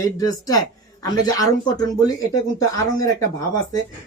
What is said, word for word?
এই ড্রেসটা আমরা যে আরং কটন বলি, এটা কিন্তু আরঙের একটা ভাব আছে।